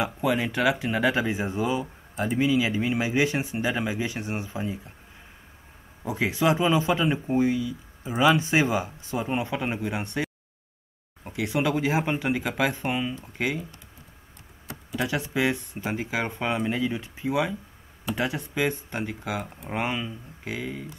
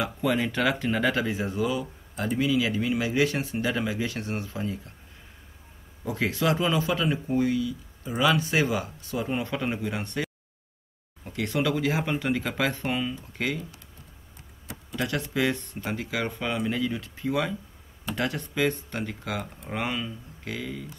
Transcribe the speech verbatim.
kuwa na interact na database as well. Admin ni admin, migrations ni data migrations zinazofanyika. Okay, so hatua inayofuata ni ku run server. So hatua inayofuata ni ku run server. Okay, so nitakuja hapa nitaandika Python, okay? Nitaacha space, nitaandika file manage.py. Nitaacha space, nitaandika run, okay?